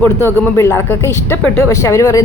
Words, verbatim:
കൊടുത്തു നോക്കുമ്പോൾ പിള്ളേർക്കൊക്കെ ഇഷ്ടപ്പെട്ടു. പക്ഷെ അവർ പറയുന്നത്